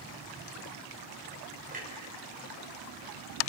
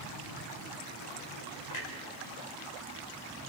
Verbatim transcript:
(no speech)